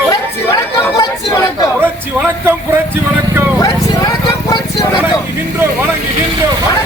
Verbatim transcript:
புரட்சி வணக்கம் புரட்சி வணக்கம் புரட்சி வணக்கம் புரட்சி வணக்கம் புரட்சி வணக்கம் புரட்சி வணக்கம் வணங்குகின்றோம் வணங்குகின்றோம்